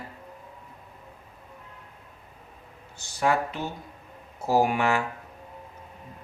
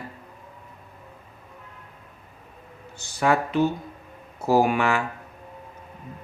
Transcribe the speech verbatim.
satu koma